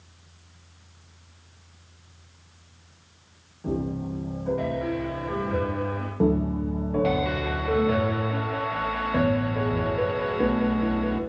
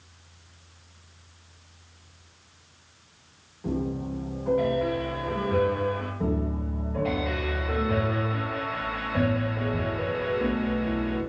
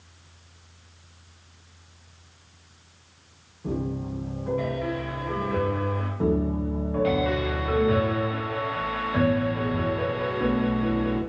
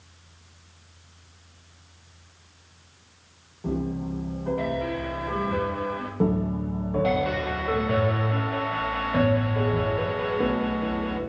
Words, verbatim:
(no speech)